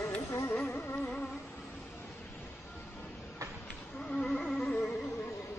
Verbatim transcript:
(no speech)